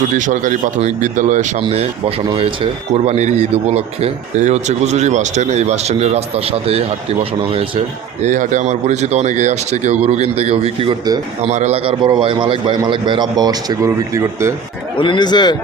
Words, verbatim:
দুটি সরকারি প্রাথমিক বিদ্যালয়ের সামনে বসানো হয়েছে কোরবানির ঈদ উপলক্ষে। এই হচ্ছে কুচুরি বাস স্ট্যান্ড। এই বাস স্ট্যান্ডের রাস্তার সাথেই হাটটি বসানো হয়েছে। এই হাটে আমার পরিচিত অনেকেই আসছে, কেউ গরু কিনতে কেউ বিক্রি করতে। আমার এলাকার বড় ভাই মালিক ভাই মালিক ভাইয়ের আব্বাও আসছে গরু বিক্রি করতে। উনি নিচে